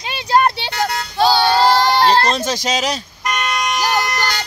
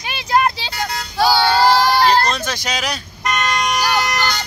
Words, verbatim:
ये कौन सा शहर है?